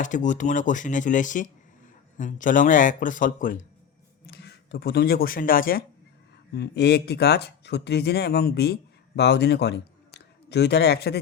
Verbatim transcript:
লাস্টে গুরুত্বপূর্ণ কোশ্চেন নিয়ে চলে এসেছি, চলো আমরা এক করে সলভ করি। তো প্রথম যে কোশ্চেনটা আছে, এ একটি কাজ ছত্রিশ দিনে এবং বি বারো দিনে করে, যদি তারা একসাথে